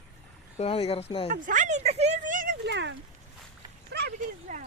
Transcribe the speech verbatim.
তোর হাড়ি গাছ নাই? জানি তো, সিরিয়াসলি গেছিলাম, প্রাইভেট গেছিলাম।